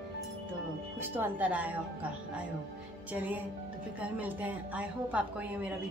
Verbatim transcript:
तो कुछ तो अंतर आया होगा, आई होप। चलिए तो फिर कल मिलते हैं। आई होप आपको ये मेरा